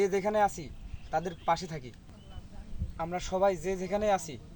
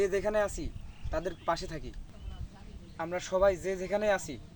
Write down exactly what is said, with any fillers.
যে যেখানে আছি তাদের পাশে থাকি। আমরা সবাই যে যেখানে আছি